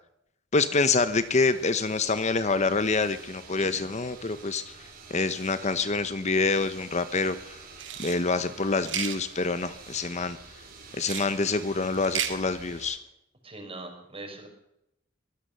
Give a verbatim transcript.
Pues pensar de que eso no está muy alejado de la realidad, de que uno podría decir, no, pero pues es una canción, es un video, es un rapero, eh, lo hace por las views, pero no, ese man, ese man de seguro no lo hace por las views. Sí, no, eso